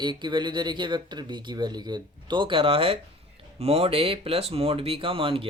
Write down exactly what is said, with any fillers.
ए की वैल्यू दे रखी है, वेक्टर बी की वैल्यू के, तो कह रहा है मोड ए प्लस मोड बी का मान ज्ञात